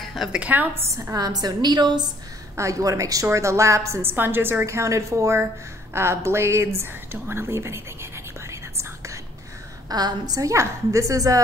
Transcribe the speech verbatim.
of the counts. Um, so needles, uh, you want to make sure the laps and sponges are accounted for. Uh, blades, don't want to leave anything in anybody, that's not good. Um, so yeah, this is a